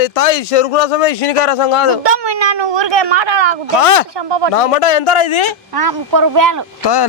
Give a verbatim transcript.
తాయి చెరుకు రసమే శనికాయ రసం కాదు ఊరికే మాట నా మాట ఎంతరా ఇది ముప్పై రూపాయలు